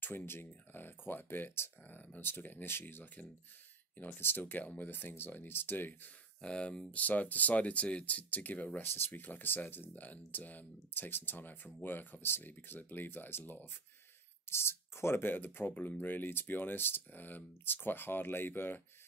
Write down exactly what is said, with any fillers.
twinging uh, quite a bit. Um, I'm still getting issues. I can, you know, I can still get on with the things that I need to do. Um, so I've decided to, to to give it a rest this week, like I said, and and um, take some time out from work, obviously, because I believe that is a lot of, it's quite a bit of the problem, really. To be honest, um, it's quite hard labour.